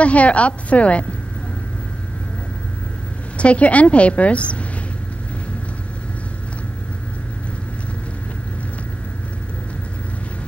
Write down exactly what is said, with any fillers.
the hair up through it. Take your end papers